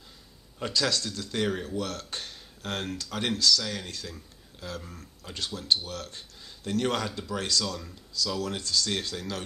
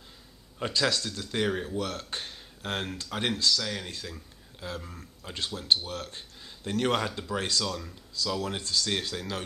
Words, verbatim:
I tested the theory at work and I didn't say anything. Um, I just went to work. They knew I had the brace on, so I wanted to see if they noticed